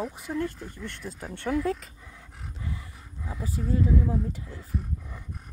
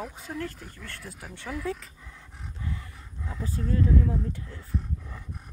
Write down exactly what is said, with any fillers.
Auch so nicht, ich wische das dann schon weg, aber sie will dann immer mithelfen.